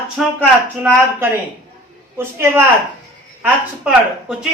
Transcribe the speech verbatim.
अक्षों का चुनाव करें। उसके बाद अक्ष पर उचित